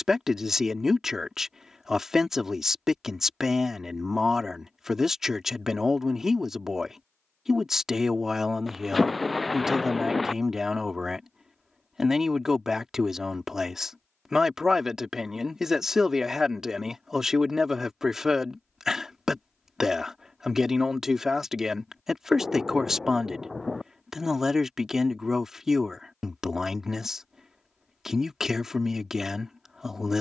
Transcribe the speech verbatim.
expected to see a new church, offensively spick and span and modern, for this church had been old when he was a boy. He would stay a while on the hill until the night came down over it, and then he would go back to his own place. My private opinion is that Sylvia hadn't any, or she would never have preferred... But there, I'm getting on too fast again. At first they corresponded. Then the letters began to grow fewer. Blindness. Can you care for me again? A little.